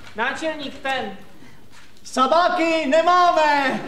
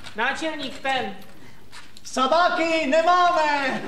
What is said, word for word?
Náčelník ten. Sabáky nemáme!